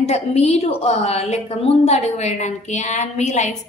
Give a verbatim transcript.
and మీరు like ముందు అడుగు వేయడానికి అండ్ మీ లైఫ్